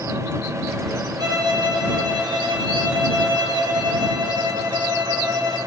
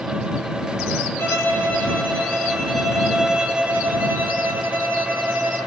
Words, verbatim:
(no speech)